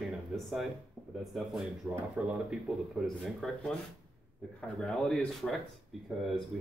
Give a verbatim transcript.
on this side, but that's definitely a draw for a lot of people to put as an incorrect one. The chirality is correct because we